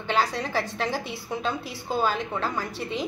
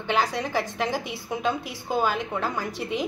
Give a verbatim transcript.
Glass అయినా ఖచ్చితంగా తీసుకుంటాం, తీసుకోవాలి కూడా, మంచిది.